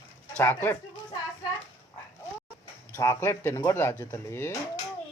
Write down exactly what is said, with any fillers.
Chocolate chocolate తినకూడదు అజ్జు తల్లి.